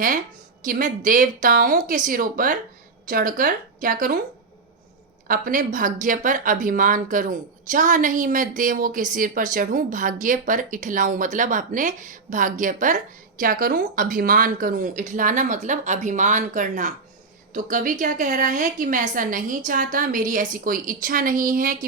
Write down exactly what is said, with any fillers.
हैं कि मैं देवताओं के सिरों पर चढ़कर क्या करूं? अपने भाग्य पर अभिमान करूं। चाह नहीं मैं देवों के सिर पर चढ़ूं, भाग्य पर इठलाऊं, मतलब अपने भाग्य पर क्या करूं? अभिमान करूं। इठलाना मतलब अभिमान करना। तो कवि क्या कह रहा है कि मैं ऐसा नहीं चाहता, मेरी ऐसी कोई इच्छा नहीं है कि